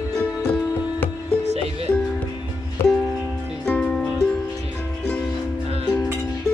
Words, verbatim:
Save it.